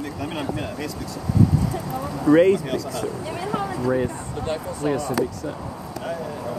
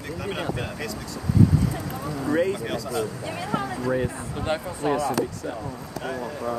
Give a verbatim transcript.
Mina, mina racebyxor. Racebyxor. Jag vill ha en Race. Racebyxor.